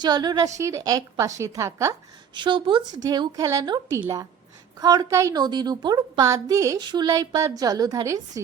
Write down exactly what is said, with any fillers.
জলরাশির এক পাশে থাকা সবুজ ঢেউ খেলানো টিলা, খড়কাই নদীর উপর বাঁধ দিয়ে সুলাইপাড় জলধারের সৃষ্টি।